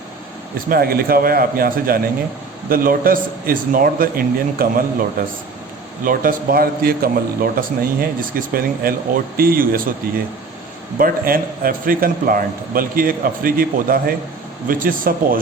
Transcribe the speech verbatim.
इसमें आगे लिखा हुआ है, आप यहाँ से जानेंगे, the lotus is not the Indian Kamal lotus. Lotus भारतीय कमल लोटस नहीं है जिसकी spelling L O T U S होती है, बट एन अफ्रीकन प्लांट, बल्कि एक अफ्रीकी पौधा है, विच इज़ सपोज